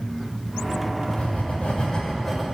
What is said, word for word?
(no speech)